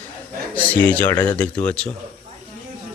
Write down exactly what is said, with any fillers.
CH আট হাজার দেখতে পাচ্ছ।